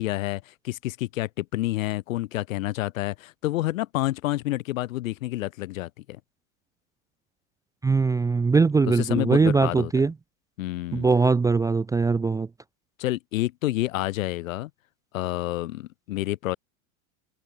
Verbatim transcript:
किया है, किस किस की क्या टिप्पणी है, कौन क्या कहना चाहता है। तो वो हर ना पाँच पाँच मिनट के बाद वो देखने की लत लग जाती है। हम्म, बिल्कुल तो उससे बिल्कुल समय बहुत वही बात बर्बाद होती होता है। है। हम्म। बहुत बर्बाद होता है यार, बहुत। चल एक तो ये आ जाएगा अ, मेरे